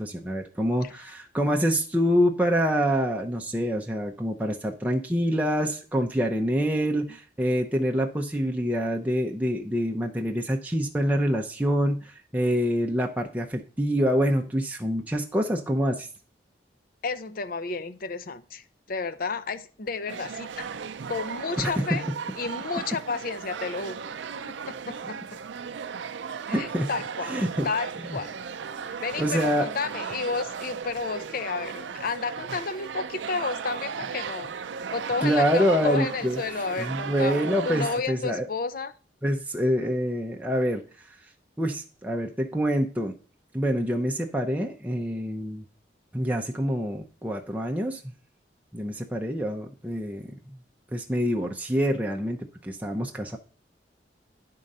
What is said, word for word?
situación. A ver, ¿cómo, cómo haces tú para, no sé, o sea, como para estar tranquilas, confiar en él, eh, tener la posibilidad de, de- de mantener esa chispa en la relación, eh, la parte afectiva? Bueno, tú son muchas cosas, ¿cómo haces? Es un tema bien interesante, de verdad, es de verdadcita, con mucha fe y mucha paciencia, te lo juro. Tal cual, tal cual. Vení, O pero sea, contame, y vos, y, pero vos qué, a ver, anda contándome un poquito de vos también, porque no, o todos en la cama claro, o a todos ver, en el yo- suelo, a ver, contame, bueno, tu pues, novia, pues, tu a- esposa. pues, eh, eh, a ver, uy, a ver, te cuento. Bueno, yo me separé eh, ya hace como cuatro años. Yo me separé, yo eh, pues me divorcié realmente porque estábamos casados.